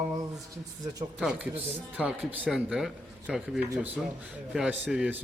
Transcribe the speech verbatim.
Almanız için size çok teşekkür takip, ederiz. Takip sen de takip ediyorsun. PH seviyesi